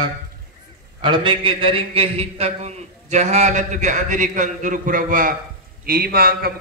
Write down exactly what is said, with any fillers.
almenge daringe hitakun jahalatge andirikan duru kurawa iman